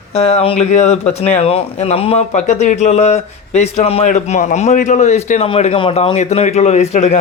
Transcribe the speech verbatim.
அவங்களுக்கு அது பிரச்சனையாகும். நம்ம பக்கத்து வீட்டில் உள்ள வேஸ்ட்டை நம்ம எடுப்போமா, நம்ம வீட்டில் உள்ள வேஸ்ட்டே நம்ம எடுக்க மாட்டோம், அவங்க எத்தனை வீட்டில் உள்ள வேஸ்ட் எடுக்காங்க.